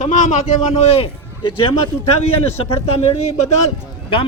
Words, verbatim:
તમામ આગેવાનોએ એ જહેમત ઉઠાવી અને સફળતા મેળવી બદલ ગામ